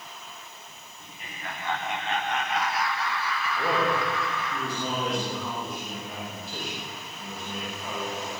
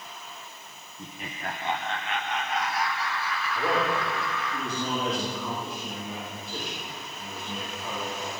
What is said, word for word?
However, he was known as an accomplished young mathematician and was made a fellow